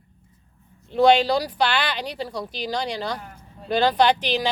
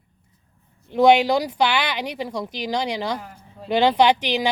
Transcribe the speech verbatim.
รวยล้นฟ้าอันนี้เป็นของจีนเนาะเนี่ยเนาะรวยล้นฟ้าจีนนะ